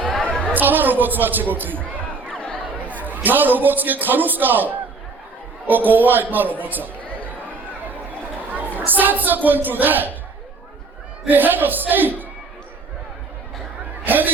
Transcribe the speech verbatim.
아마 로봇 맞지 못해. 야 로봇게 카루스가 어 고와 이마 로봇자. Subsequent to that, the head of state